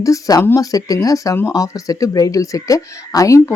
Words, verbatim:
இது செம்ம செட்டுங்க, செம்ம ஆஃபர் செட்டு, பிரைடல் செட்டு. ஐம்பொன்